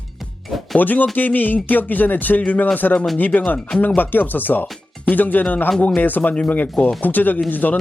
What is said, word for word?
오징어 게임이 인기였기 전에 제일 유명한 사람은 이병헌 한 명밖에 없었어. 이정재는 한국 내에서만 유명했고 국제적 인지도는